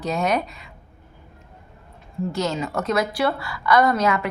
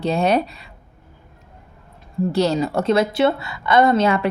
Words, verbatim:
गया है gain. Okay बच्चों, अब हम यहाँ पर